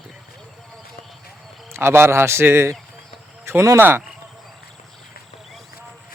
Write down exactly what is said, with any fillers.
আবার হাসে। শোনো না,